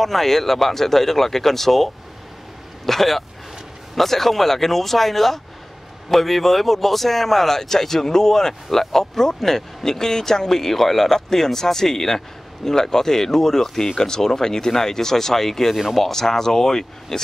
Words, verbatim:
này ấy, là bạn sẽ thấy được là cái cần số. Đây ạ. Nó sẽ không phải là cái núm xoay nữa. Bởi vì với một mẫu xe mà lại chạy trường đua này, lại off-road này, những cái trang bị gọi là đắt tiền xa xỉ này, nhưng lại có thể đua được thì cần số nó phải như thế này, chứ xoay xoay kia thì nó bỏ xa rồi.